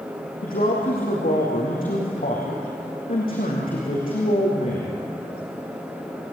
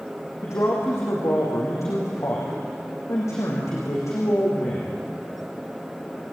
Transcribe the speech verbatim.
He dropped his revolver into his pocket and turned to the two old men.